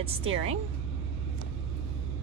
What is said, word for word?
Steering.